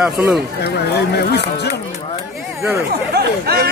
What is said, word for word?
Absolutely. Hey, man, we some gentlemen, right? Yeah. Gentlemen.